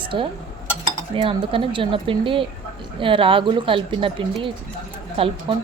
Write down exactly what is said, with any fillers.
నేను అందుకనే జొన్న పిండి రాగులు కలిపిన పిండి కలుపుకొని